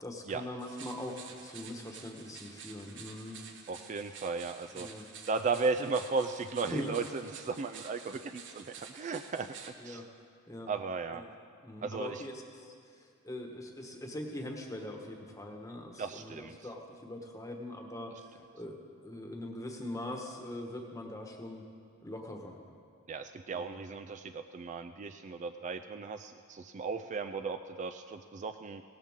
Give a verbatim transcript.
Das Ja. kann dann manchmal auch zu Missverständnissen führen. Mhm. Auf jeden Fall, ja. Also, Ja. da da wäre ich immer vorsichtig, Leute Leute im Zusammenhang mit Alkohol kennenzulernen. Ja, ja, Aber ja. ja. Mhm. Aber Also, okay, ich es äh, es es es senkt die Hemmschwelle auf jeden Fall, ne? Das Also, man darf es da stimmt. auch nicht übertreiben, Das aber, äh, stimmt. äh, in 'nem gewissen Maß, äh, wird man da schon lockerer. Ja, es gibt ja auch 'n Riesenunterschied, ob du mal 'n Bierchen oder drei drin hast, so zum Aufwärmen oder ob du da sturzbesoffen